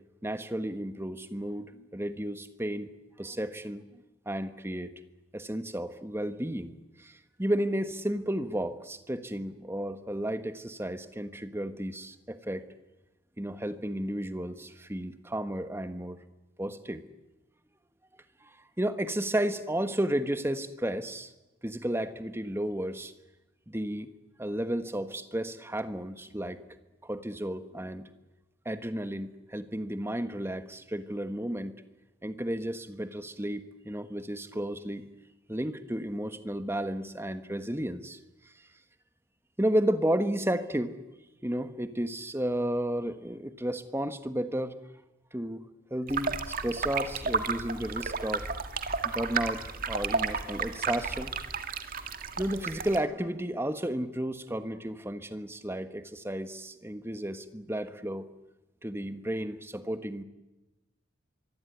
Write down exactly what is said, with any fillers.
naturally improves mood, reduce pain perception, and create a sense of well-being. Even in a simple walk, stretching, or a light exercise can trigger this effect, you know, helping individuals feel calmer and more positive. You know, exercise also reduces stress. Physical activity lowers the uh, levels of stress hormones like cortisol and adrenaline, helping the mind relax. Regular movement encourages better sleep, you know, which is closely linked to emotional balance and resilience. You know, when the body is active, you know, it is uh, it responds to better to healthy stressors, reducing the risk of burnout or emotional exhaustion. You know, the physical activity also improves cognitive functions like exercise increases blood flow to the brain, supporting